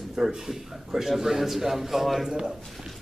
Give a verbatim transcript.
Very quick question. Yeah, bring this down, Colin.